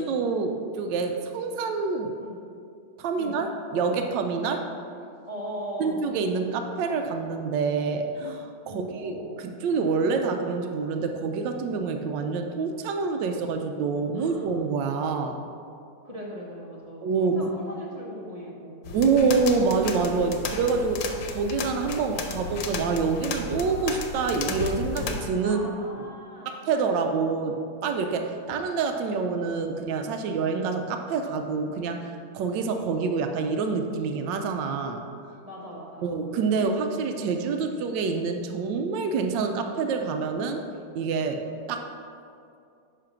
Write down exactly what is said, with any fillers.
제주도 쪽에 성산 터미널? 여객 터미널? 어. 그쪽에 있는 카페를 갔는데 거기 그쪽이 원래 다 그런지 모르는데 거기 같은 경우에 이렇게 완전 통창으로 돼 있어가지고 너무 좋은 거야. 그래, 그래, 그래, 맞아. 오, 진짜 그, 하늘들고 보이고. 오, 맞아, 맞아. 그래가지고 거기는 한번 가보고 막 여기는 또 오고 싶다 이런 생각이 드는 카페더라고. 딱 이렇게 다른 데 같은 경우는 그냥 사실 여행 가서 카페 가고 그냥 거기서 거기고 약간 이런 느낌이긴 하잖아. 맞아, 맞아. 어, 근데 확실히 제주도 쪽에 있는 정말 괜찮은 카페들 가면은 이게 딱